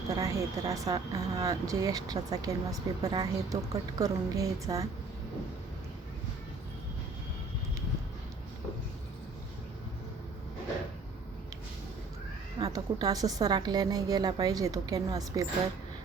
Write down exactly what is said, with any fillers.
तर आहे. तर असा जे एक्स्ट्राचा कॅनव्हास पेपर आहे तो कट करून घ्यायचा. आता कुठं असं सरकल्या नाही गेला पाहिजे तो कॅनव्हास पेपर.